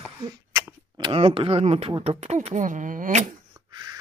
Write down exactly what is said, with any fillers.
Look at my daughter.